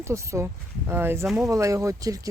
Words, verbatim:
плінтусу, замовила його тільки